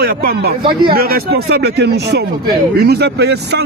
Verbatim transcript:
Pamba, le responsable que nous sommes, il nous a payé cent